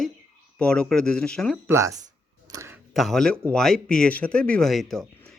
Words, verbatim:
বড় করে দুজনের সঙ্গে প্লাস, তাহলে ওয়াই পি এর সাথে বিবাহিত।